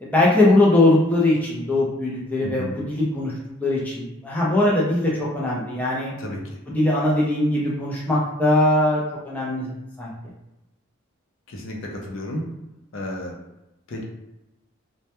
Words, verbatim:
E, belki de burada doğdukları için, doğup büyüdükleri Hı ve hı. bu dili konuştukları için Ha, bu arada dil de çok önemli. Yani, Tabii ki. bu dili ana dilin gibi konuşmak da çok önemli sanki. Kesinlikle katılıyorum. Eee, pek